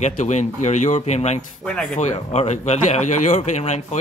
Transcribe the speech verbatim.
Get the win. You're a European ranked. When I get the win. All right. Well, yeah, you're European ranked.